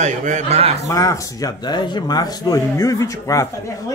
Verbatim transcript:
Março. Março, dia dez de março de dois mil e vinte e quatro.